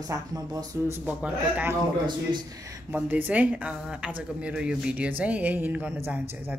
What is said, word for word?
साथमा बसोस् भगवानको काखमा बसोस् भन्दै चाहिँ आजको मेरो यो भिडियो चाहिँ यही इन गर्न चाहन्छु।